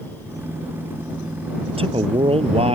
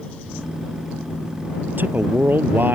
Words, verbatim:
Took a worldwide